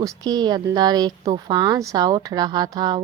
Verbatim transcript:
उसके अंदर एक तूफान सा उठ रहा था।